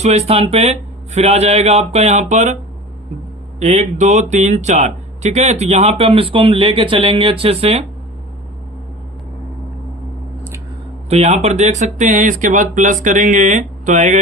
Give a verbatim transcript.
पांचवें स्थान पे फिर आ जाएगा आपका यहाँ पर एक दो तीन चार। ठीक है, तो यहाँ पे हम इसको हम लेके चलेंगे अच्छे से। तो यहाँ पर देख सकते हैं, इसके बाद प्लस करेंगे तो आएगा